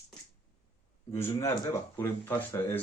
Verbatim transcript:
Gözüm nerede? Bak burayı taşla ez.